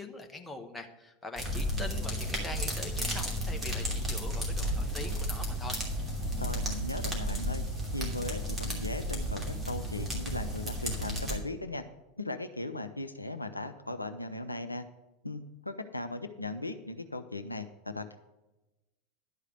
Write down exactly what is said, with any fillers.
chứng là cái nguồn nè, và bạn chỉ tin vào những cái trang hiện tượng chính thống thay vì là chỉ dựa vào cái độ nổi tiếng của nó mà thôi. Ờ, nhớ là bạn ơi, khi tôi dễ bị bệnh thôi thì cũng là là hình thành các bài viết đó nha, nhất là cái kiểu mà chia sẻ mà đã khỏi bệnh nhờ mẹo này nè. Ừm, có cách nào mà giúp nhận biết những cái câu chuyện này là thật